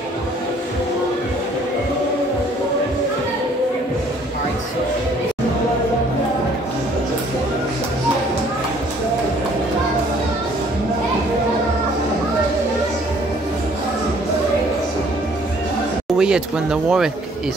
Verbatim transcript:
Weird when the Warwick is